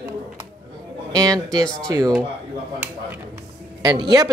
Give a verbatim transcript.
And this too. And yep.